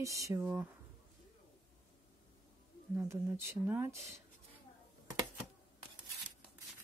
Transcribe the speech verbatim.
Еще надо начинать.